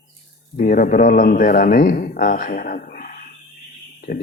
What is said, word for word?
Bira-bira lenterane akhirat.